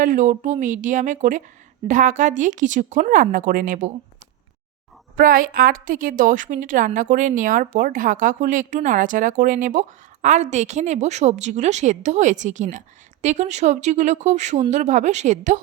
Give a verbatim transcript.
Low to মিডিয়ামে করে ঢাকা দিয়ে কিছুক্ষণ রান্না করে নেব। প্রায় আট থেকে দশ মিনিট রান্না করে নেওয়ার পর ঢাকা খুলে একটু নাড়াচাড়া করে নেব আর দেখে নেব সবজিগুলো সেদ্ধ হয়েছে কিনা। দেখুন সবজিগুলো খুব সুন্দরভাবে সেদ্ধ